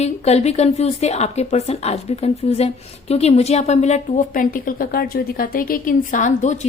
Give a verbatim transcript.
कल भी कंफ्यूज थे, आपके पर्सन आज भी कंफ्यूज है, क्योंकि मुझे यहाँ पर मिला टू ऑफ पेंटिकल का कार्ड, जो दिखाता है कि एक इंसान दो चीज